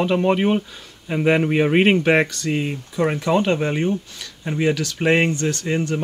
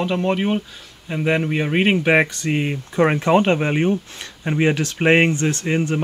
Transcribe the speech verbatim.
counter module, and then we are reading back the current counter value, and we are displaying this in the